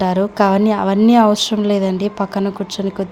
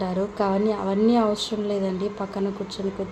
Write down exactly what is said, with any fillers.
ఉంటారు. కానీ అవన్నీ అవసరం లేదండి. పక్కన కూర్చొని